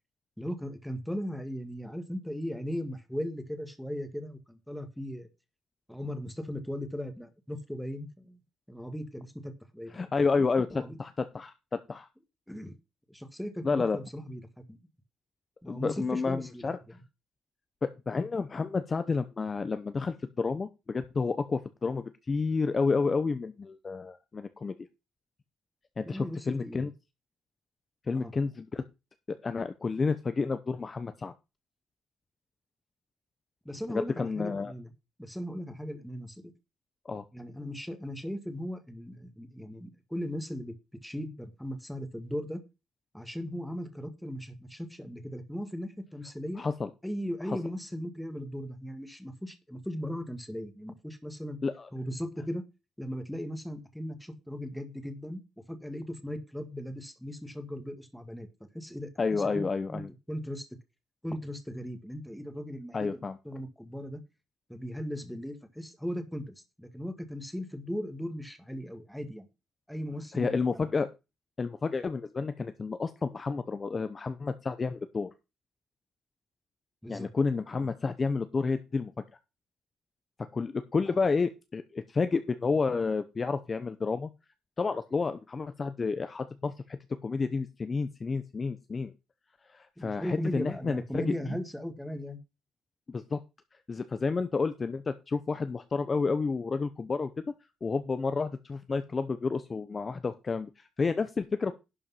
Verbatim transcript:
اللي هو كان كان طالع يعني عارف انت ايه، عينيه محول كده شويه كده، وكان طالع فيه عمر مصطفى متولي، طلع ابن ابن اخته باين. كان عبيط، كان اسمه تفتح باين. ايوه ايوه ايوه، عبيط. تتح تتح تتح. شخصيه كانت لا لا مضحكه لا، بصراحه، بيضحكني. هو ب... مصيف ما... شويه ما... بس مش عارف. بيضحك يعني. ب... مع ان محمد سعد لما لما دخل في الدراما بجد هو اقوى في الدراما بكتير قوي قوي قوي من ال... من الكوميديا. يعني انت يا عم شفت بص فيلم ال... الكنز؟ فيلم اه الكنز بجد، انا كلنا اتفاجئنا بدور محمد سعد. بس انا هقول بجد لك على كان. حاجه بامانه، بس انا هقول لك على حاجه بامانه يا صديقي. اه يعني انا مش شا... انا شايف ان هو ال... يعني كل الناس اللي بت... بتشيد بمحمد سعد في الدور ده، عشان هو عمل كاركتر مش ما اتشافش قبل كده. لكن هو في الناحيه التمثيليه، حصل اي اي حصل. ممثل ممكن يعمل الدور ده يعني. مش ما فيهوش ما فيهوش براعه تمثيليه يعني، ما فيهوش مثلا. لا هو بالظبط كده. لما بتلاقي مثلا اكنك شفت راجل جد جدا، وفجاه لقيته في نايت كلاب لابس قميص مشجر بيرقص مع بنات، فتحس ايه ده، تحس ايوه ايوه ايوه ايوه كونتراست كونتراست غريب. اللي انت ايه ده، الراجل المهيب ايوه فاهم. المحترم الكباره ده فبيهلس بالليل، فتحس هو ده الكونتراست. لكن هو كتمثيل في الدور، الدور مش عالي قوي، عادي يعني. اي ممثل هي ممكن يعمله. المفاجأة المفاجأة بالنسبة لنا كانت إن أصلا محمد رمضان محمد سعد يعمل الدور. يعني بالظبط. كون إن محمد سعد يعمل الدور هي دي المفاجأة. فكل الكل بقى إيه، اتفاجئ بإن هو بيعرف يعمل دراما. طبعا أصل هو محمد سعد حاطط نفسه في حتة الكوميديا دي من سنين سنين سنين سنين. مش اي فحتة كوميديا إن بقى، إحنا ده نتفاجئ كوميديا بيه. هلسه قوي كمان يعني. بالظبط. ز- فزي ما انت قلت ان انت تشوف واحد محترم قوي قوي وراجل كباره وكده، وهوبا مره واحده تشوفه في نايت كلاب بيرقص مع واحده والكلام ده، فهي نفس الفكره